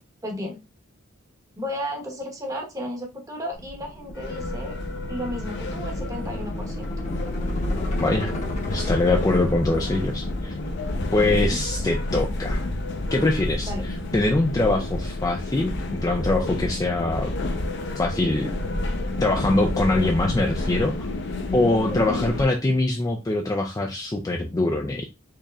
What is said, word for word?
Pues bien, voy a entonces seleccionar cien años del futuro y la gente dice lo mismo que tú, el setenta y uno por ciento. Vaya, estaré de acuerdo con todos ellos. Pues te toca. ¿Qué prefieres? Vale. ¿Tener un trabajo fácil? En plan, un trabajo que sea fácil trabajando con alguien más, me refiero. ¿O trabajar para ti mismo, pero trabajar súper duro en ello?